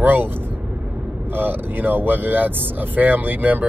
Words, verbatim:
growth, uh, you know, whether that's a family member,